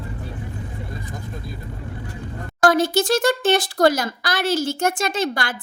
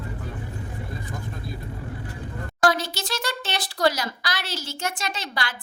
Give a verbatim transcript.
অনেক কিছুই তো টেস্ট করলাম, আর এই লিকার চাটাই বাদ